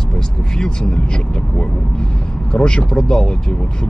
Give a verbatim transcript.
Space Fields или что-то такое. Короче, продал эти вот футболки.